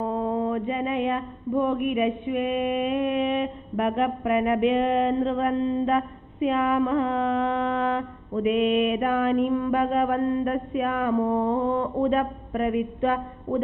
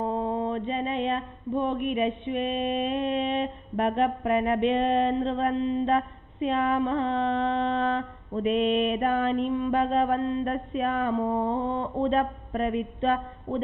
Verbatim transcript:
जनय भोगिरश्वे भगप्रणभ्यनृवन्द स्यामः उदेदानीं भगवन्द स्यामो उदप्रवित्व उद